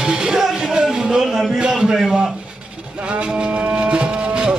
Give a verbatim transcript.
Ila kiwe mudo na bila breva. Namo.